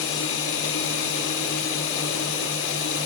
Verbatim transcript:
(no speech)